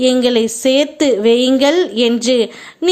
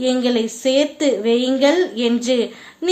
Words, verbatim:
எங்களை சேர்த்து வையுங்கள் என்று